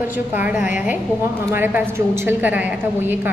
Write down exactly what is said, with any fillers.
जो कार्ड आया है वो हमारे पास जो उछल कर आया था वो ये कार्ड